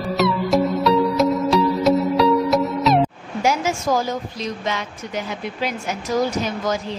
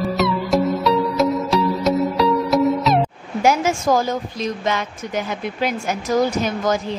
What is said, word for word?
Then the swallow flew back to the happy prince and told him what he